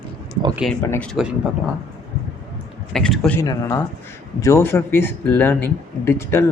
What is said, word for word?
Okay, இப்போ next question பார்க்கலாம். Next question என்னென்னா, ஜோசப் இஸ் லேர்னிங் டிஜிட்டல்